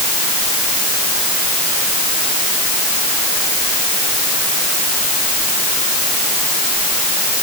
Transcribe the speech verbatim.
(no speech)